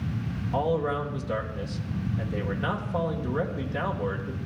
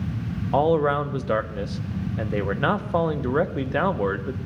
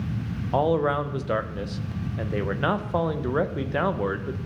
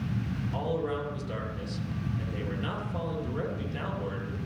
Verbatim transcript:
All around was darkness, and they were not falling directly downward, but